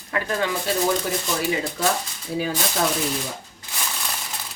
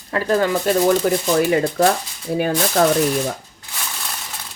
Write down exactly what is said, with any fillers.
അടുത്തത് നമുക്ക് ഇതുപോലൊരു ഫോയിൽ എടുക്കുക, ഇതിനെ ഒന്ന് കവർ ചെയ്യുക.